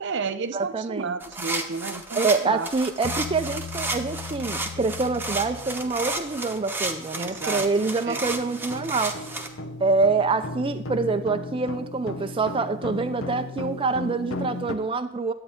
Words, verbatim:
É, e eles estão acostumados mesmo, né? É, aqui, é porque a gente, a gente que cresceu na cidade tem uma outra visão da coisa, né? Para eles é uma coisa muito normal. É, aqui, por exemplo, aqui é muito comum. O pessoal tá, eu tô vendo até aqui um cara andando de trator de um lado pro outro.